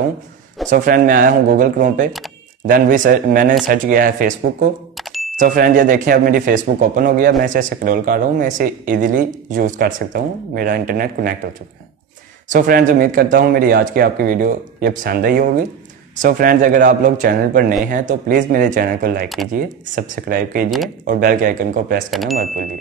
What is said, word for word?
So friend मैं आया हूँ गूगल क्रोम पे, देन भी सर, मैंने सर्च किया है फेसबुक को। तो फ्रेंड ये देखिए अब मेरी फेसबुक ओपन हो गया, मैं इसे स्क्रॉल कर रहा हूँ, मैं इसे इजीली यूज़ कर सकता हूँ, मेरा इंटरनेट कनेक्ट हो चुका है। सो फ्रेंड्स उम्मीद करता हूँ मेरी आज की आपकी वीडियो ये पसंद आई होगी। सो फ्रेंड्स अगर आप लोग चैनल पर नए हैं तो प्लीज़ मेरे चैनल को लाइक कीजिए, सब्सक्राइब कीजिए और बेल के आइकन को प्रेस करना मत भूलिए।